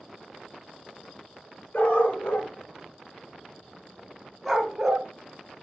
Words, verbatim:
(no speech)